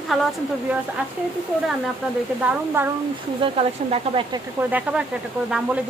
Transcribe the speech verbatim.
ভালো আছেন তো ভিউয়ার্স, আজকের এপিসোডে আমি আপনাদেরকে দারুণ দারুণ শুজের কালেকশন দেখাবো, একটা একটা করে দেখাবো, একটা একটা করে দাম বলে